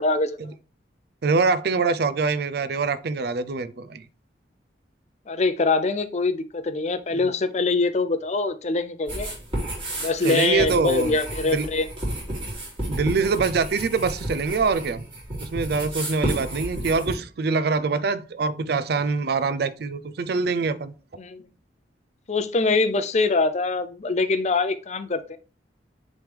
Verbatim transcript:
आगे। River rafting का बड़ा शौक है भाई मेरे का, रिवर राफ्टिंग करा दे तू मेरे को भाई। अरे करा देंगे, कोई दिक्कत नहीं है। पहले उससे पहले ये तो बताओ चलेंगे कैसे? बस ले चलेंगे तो या फिर दिल, ट्रेन? दिल्ली से तो बस जाती थी, तो बस से चलेंगे और क्या, उसमें ज्यादा सोचने वाली बात नहीं है। कि और कुछ तुझे लग रहा तो बता, और कुछ आसान आरामदायक चीज हो तो उससे चल देंगे अपन। हम्म, सोच तो मैं भी बस से ही रहा था, लेकिन आ, एक काम करते हैं,